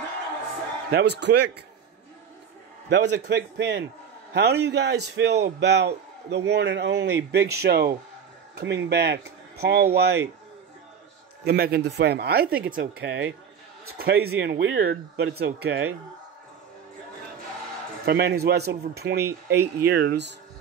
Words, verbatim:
That was quick. That was a quick pin. How do you guys feel about the one and only Big Show coming back? Paul White coming back into Flame. I think it's okay. It's crazy and weird, but it's okay. For a man who's wrestled for twenty-eight years.